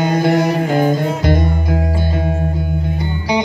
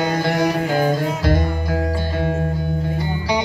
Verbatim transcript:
(no speech)